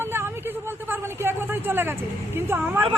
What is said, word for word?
আমি কিছু বলতে পারবো না কে কোথায় চলে গেছে, কিন্তু আমার